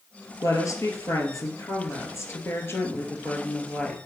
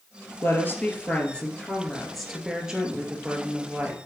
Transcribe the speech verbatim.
Let us be friends and comrades to bear jointly the burden of life.